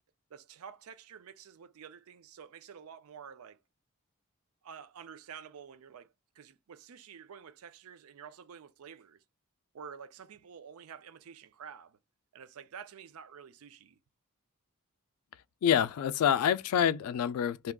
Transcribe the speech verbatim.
the top texture mixes with the other things, so it makes it a lot more like uh, understandable when you're like, because with sushi you're going with textures and you're also going with flavors. Where like some people only have imitation crab, and it's like that to me is not really sushi. Yeah, it's uh, I've tried a number of di-